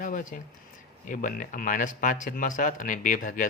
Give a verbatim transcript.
બરાબર છે। એ બંને માઇનસ પાંચ છેદમાં સાત અને બે ભાગ્યા